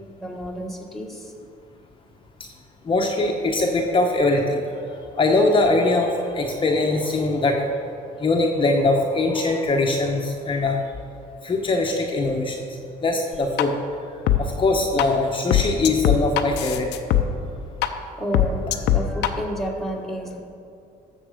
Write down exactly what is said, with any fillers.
the modern cities? Mostly, it's a bit of everything. I love the idea of experiencing that unique blend of ancient traditions and uh, futuristic innovations. Plus, the food. Of course, the sushi is one of my favorite. Oh, the food in Japan is